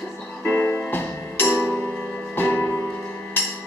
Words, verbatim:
(no speech)